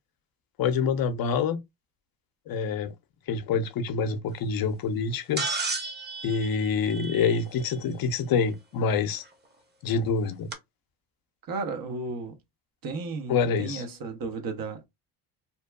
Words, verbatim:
Pode mandar bala. É, a gente pode discutir mais um pouquinho de geopolítica. E, e aí, o que que você, o que que você tem mais de dúvida? Cara, o... Ou tem, era tem isso? essa dúvida da,